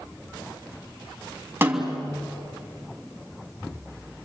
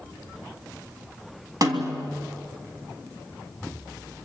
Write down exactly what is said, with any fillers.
(no speech)